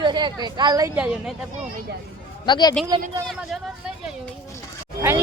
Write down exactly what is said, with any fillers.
કાલ લઈ જાજો નહીં તો પૂરું થઈ જાય. બાકી ઢીંગલા ઢીંગલા માં જતો લઈ જાજો.